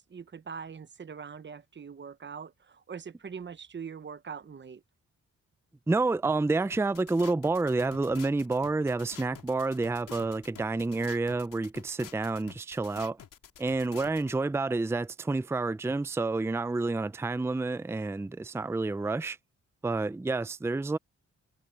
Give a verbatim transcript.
you could buy and sit around after you work out, or is it pretty much do your workout and leave? No, um, they actually have like a little bar. They have a, a mini bar. They have a snack bar. They have a like a dining area where you could sit down and just chill out. And what I enjoy about it is that it's a twenty-four hour gym, so you're not really on a time limit and it's not really a rush. But yes, there's like